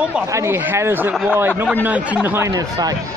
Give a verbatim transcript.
Any headers it wide. Number ninety-nine in fact.